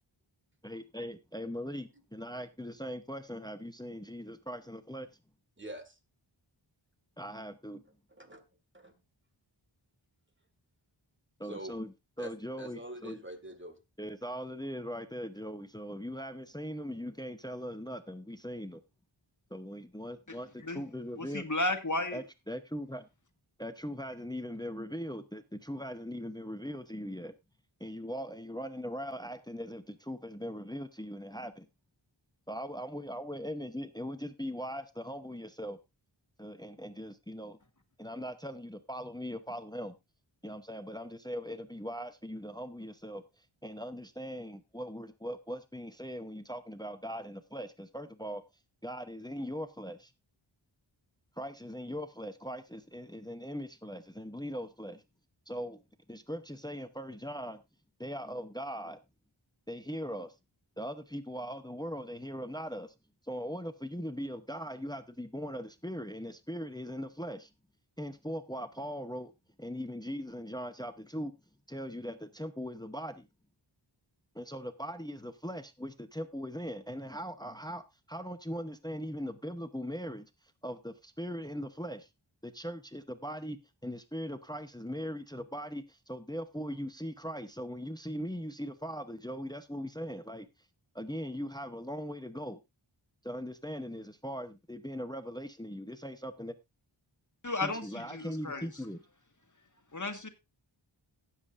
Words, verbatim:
Hey, hey, hey, Malik, can I ask you the same question? Have you seen Jesus Christ in the flesh? Yes. I have to. So, So so, so, that's that's Joey, all it is so right there, Joe. it's all it is right there, Joey. So if you haven't seen them, you can't tell us nothing. We seen them. So when, once, once the truth is Was he revealed, black, white? that that truth, ha- that truth hasn't even been revealed. The, the truth hasn't even been revealed to you yet, and you walk and you're running around acting as if the truth has been revealed to you, and it hasn't. So I, I'm with, I'm with Image. It, it would just be wise to humble yourself, to, and and just you know. And I'm not telling you to follow me or follow him. You know what I'm saying? But I'm just saying it'll be wise for you to humble yourself and understand what we're what what's being said when you're talking about God in the flesh. Because first of all, God is in your flesh. Christ is in your flesh. Christ is, is, is in Image flesh. Is in Bleedo's flesh. So the scriptures say in First John, they are of God. They hear us. The other people are of the world. They hear of not us. So in order for you to be of God, you have to be born of the Spirit, and the Spirit is in the flesh. Henceforth, why Paul wrote, and even Jesus in John chapter two tells you that the temple is the body. And so the body is the flesh which the temple is in. And then how uh, how how don't you understand even the biblical marriage of the spirit and the flesh? The church is the body, and the spirit of Christ is married to the body. So therefore, you see Christ. So when you see me, you see the Father, Joey. That's what we're saying. Like again, you have a long way to go to understanding this, as far as it being a revelation to you. This ain't something that I I teach don't you. see Like I can't Jesus even teach Christ. you this. When I see